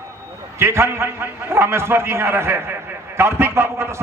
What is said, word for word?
केखन रामेश्वर जी यहाँ रहे कार्तिक बाबू के तो